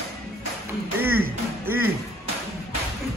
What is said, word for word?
E, E.